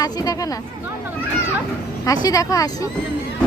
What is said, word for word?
হাসি দেখো না, হাসি দেখো, হাসি।